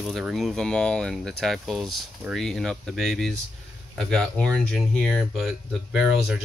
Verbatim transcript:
Able to remove them all, and the tadpoles were eating up the babies. I've got orange in here, but the barrels are just